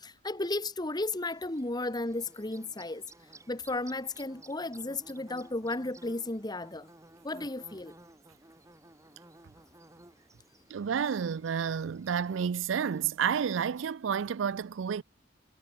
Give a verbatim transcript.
I believe stories matter more than the screen size, but formats can coexist without one replacing the other. What do you feel? Well, well, that makes sense. I like your point about the co